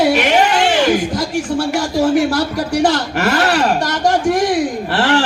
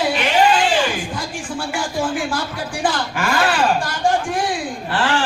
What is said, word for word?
बाकी समझ तो हमें माफ कर देना दादाजी।